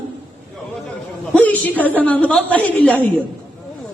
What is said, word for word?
Bu işi kazananı vallahi billahi yok.